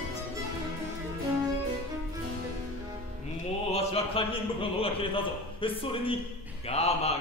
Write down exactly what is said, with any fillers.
もうわしは堪忍袋の方が切れたぞ。それに我慢